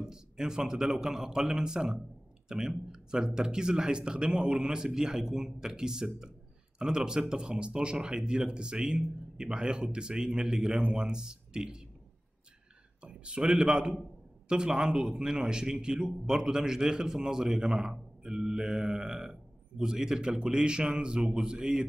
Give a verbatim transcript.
انفانت ده لو كان اقل من سنه، تمام؟ فالتركيز اللي هيستخدمه او المناسب ليه هيكون تركيز ستة. هنضرب ستة في خمستاشر هيدي لك تسعين، يبقى هياخد تسعين مللي جرام وانس ديلي. طيب السؤال اللي بعده، طفل عنده اتنين وعشرين كيلو، برضو ده مش داخل في النظر يا جماعه، جزئيه الكالكوليشنز وجزئيه